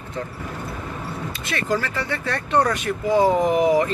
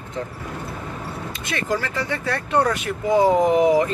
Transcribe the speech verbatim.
Sì, col metal detector si può